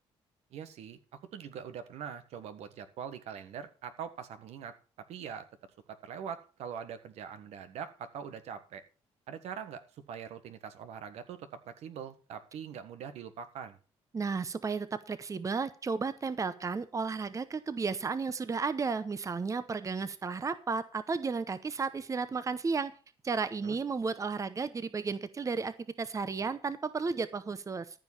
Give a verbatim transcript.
Iya sih, aku tuh juga udah pernah coba buat jadwal di kalender atau pasang pengingat, tapi ya tetap suka terlewat kalau ada kerjaan mendadak atau udah capek. Ada cara nggak supaya rutinitas olahraga tuh tetap fleksibel, tapi nggak mudah dilupakan? Nah, supaya tetap fleksibel, coba tempelkan olahraga ke kebiasaan yang sudah ada, misalnya peregangan setelah rapat atau jalan kaki saat istirahat makan siang. Cara ini Terus? membuat olahraga jadi bagian kecil dari aktivitas harian tanpa perlu jadwal khusus.